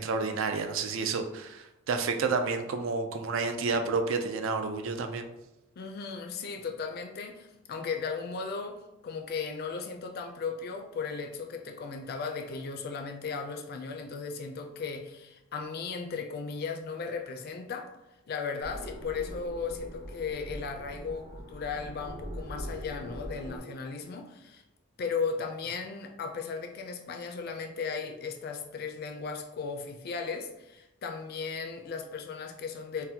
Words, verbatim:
extraordinaria. No sé si eso te afecta también como, como una identidad propia, te llena de orgullo también. Ujú, sí, totalmente, aunque de algún modo como que no lo siento tan propio por el hecho que te comentaba de que yo solamente hablo español, entonces siento que a mí, entre comillas, no me representa, la verdad, sí, por eso siento que el arraigo cultural va un poco más allá, ¿no?, del nacionalismo. Pero también, a pesar de que en España solamente hay estas tres lenguas cooficiales, también las personas que son del